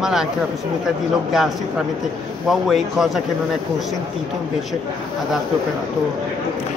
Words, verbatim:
ma anche la possibilità di loggarsi tramite Huawei, cosa che non è consentito invece ad altri operatori.